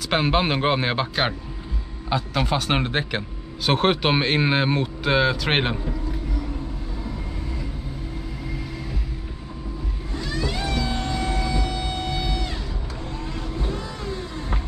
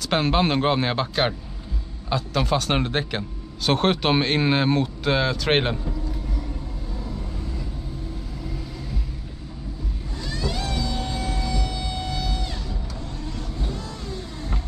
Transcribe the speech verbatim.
spännbanden går av när jag backar. Att de fastnar under däcken. Så skjut dem in mot uh, trailern.